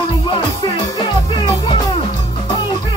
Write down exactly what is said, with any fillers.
On the right, say, yeah,